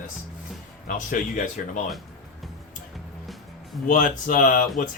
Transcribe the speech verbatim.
this, and I'll show you guys here in a moment. What uh, what's